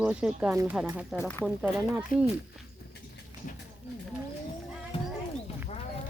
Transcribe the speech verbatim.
ตัวช่วยกันค่ะนะคะแต่ละคนแต่ละหน้าที่